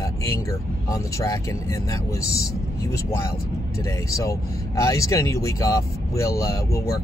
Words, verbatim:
uh, anger on the track, and, and that was, he was wild today. So uh, he's going to need a week off. We'll, uh, we'll work